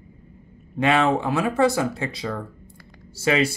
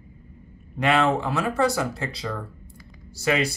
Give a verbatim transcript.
Now I'm going to press on picture so you see